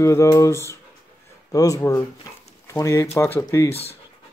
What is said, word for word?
Two of those. Those were twenty-eight bucks a piece.